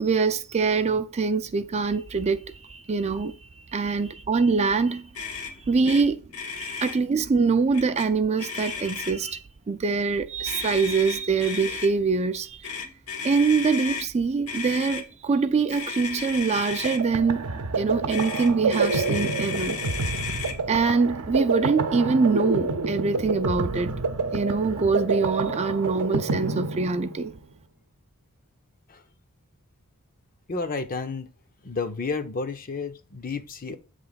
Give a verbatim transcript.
We are scared of things we can't predict, you know. And on land, we at least know the animals that exist, their sizes, their behaviors. In the deep sea, there could be a creature larger than, you know, anything we have seen ever. And we wouldn't even know everything about it, you know, goes beyond our normal sense of reality. You are right, and the weird body shapes, deep sea